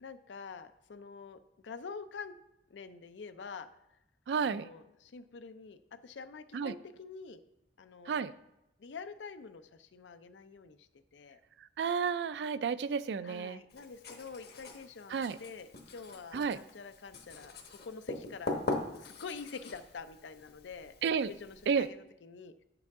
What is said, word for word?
なんか、その、画像関連で言えば、あはい。の、シンプルに、私あんまり基はい。本的に、あの、はい。リアルタイムの写真は上げないようにしてて。ああ、はい、大事ですよね。はい。なんですけど、いっかいテンション上がっはい。て、今日ははい。なんちゃらかんちゃら、ここの席からすっごいいい席だったみたいなので、ええ、野球場の写真上げたええ。時に